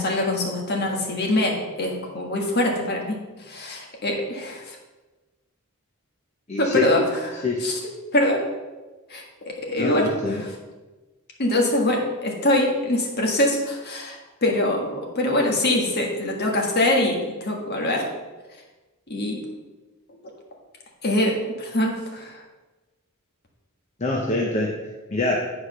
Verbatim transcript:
salga con su bastón a recibirme es como muy fuerte para mí. Eh, y perdón, sí, sí. perdón. Eh, no, bueno, sí. Entonces, bueno, estoy en ese proceso, pero, pero bueno, sí, sí, lo tengo que hacer y tengo que volver. Y, eh, perdón. No, sí, mirá.